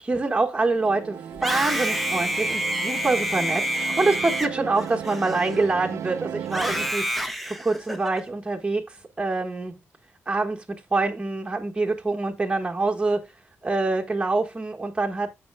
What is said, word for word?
Hier sind auch alle Leute wahnsinnig freundlich und super, super nett. Und es passiert schon auch, dass man mal eingeladen wird. Also ich war irgendwie, vor kurzem war ich unterwegs, ähm, abends mit Freunden, habe ein Bier getrunken und bin dann nach Hause äh, gelaufen. Und dann hat